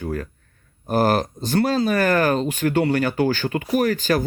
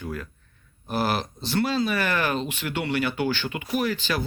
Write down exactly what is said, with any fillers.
З мене усвідомлення того, що тут коїться,